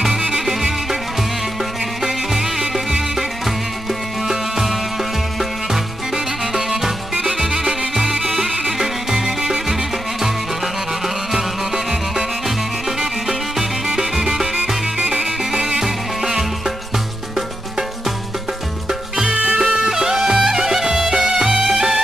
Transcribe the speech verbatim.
(no speech)